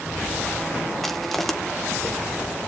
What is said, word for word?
(no speech)